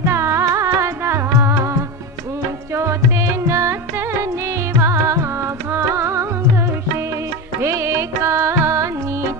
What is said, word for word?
दादा ऊंचो ते नत नेवा भांग शे हे का